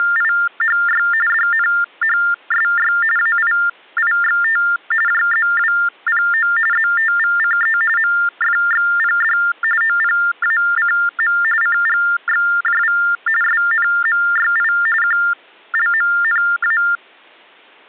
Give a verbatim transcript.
(no speech)